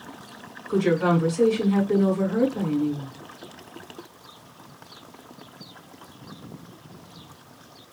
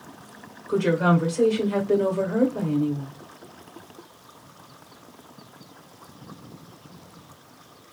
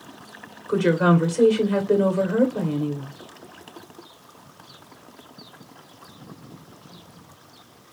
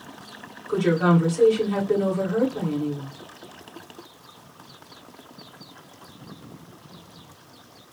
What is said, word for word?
Could your conversation have been overheard by anyone?